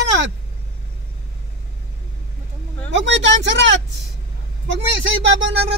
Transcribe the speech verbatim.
Angat. Huwag mo itaan sa rats. Huwag mo sa ibabaw ng rats.